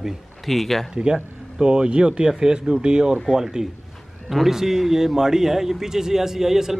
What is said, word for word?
भी ठीक है ठीक है। तो ये होती है फेस ब्यूटी और क्वालिटी। थोड़ी सी ये माड़ी है, ये पीछे से ऐसी आई असल